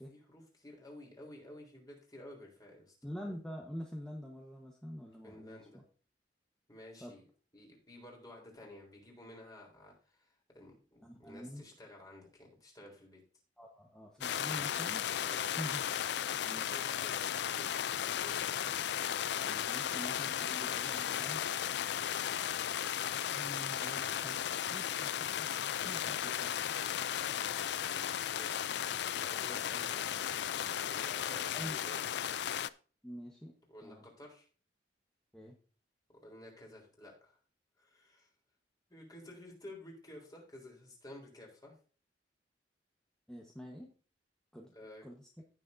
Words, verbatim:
في حروف كتير قوي قوي قوي في بلاد كتير قوي بالفاء يا اسطى. فنلندا، قلنا فنلندا مرة مثلا ولا ما قلناش بقى؟ فنلندا. طب ماشي، في في برضه واحدة تانية بيجيبوا منها ع- ناس ألمانيا. تشتغل عندك، يعني تشتغل في البيت. اه اه فلبين مثلا. يعني ممكن مثلا تيجي تقولها مثلا. مم، أقول لك حاجة، مش فاكر حاجة، استنى أفكر كده. هي ألمانيا أم- وألمانيا ماشي. وقلنا اه قطر. اوكي. وقلنا كذا، لا، كازاخستان بالكاف صح؟ كازاخستان بالكاف صح؟ إيه اسمها ايه؟ كرد... آه، كردستان.